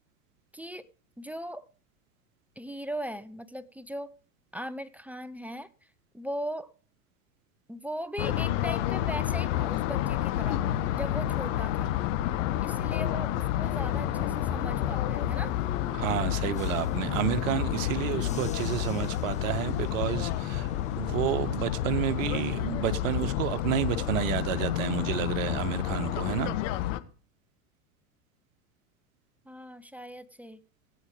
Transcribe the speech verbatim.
कि जो हीरो है, मतलब कि जो आमिर खान है, वो वो भी एक टाइम पे वैसा ही था उस बच्चे की तरह जब वो छोटा था। इसलिए वो उसको ज्यादा अच्छे से समझ पाता है है ना। हाँ, सही बोला आपने। आमिर खान इसीलिए उसको अच्छे से समझ पाता है बिकॉज़ वो बचपन में भी बचपन उसको अपना ही बचपना याद आ जाता है, मुझे लग रहा है आमिर खान को, है ना? हाँ शायद से।